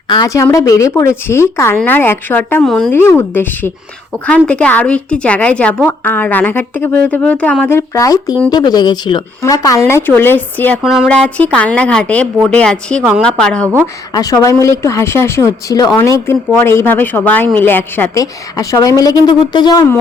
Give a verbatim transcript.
আজ আমরা বেরিয়ে পড়েছি কালনার একশো আটটা মন্দিরের উদ্দেশ্যে। ওখান থেকে আরও একটি জায়গায় যাব, আর রানাঘাট থেকে বেরোতে বেরোতে আমাদের প্রায় তিনটে বেজে গেছিলো। আমরা কালনায় চলে এসেছি, এখন আমরা আছি কালনা ঘাটে, বোটে আছি, গঙ্গা পার হব। আর সবাই মিলে একটু হাসাহাসি হচ্ছিল, অনেক দিন পর এইভাবে সবাই মিলে একসাথে। আর সবাই মিলে কিন্তু ঘুরতে যাওয়ার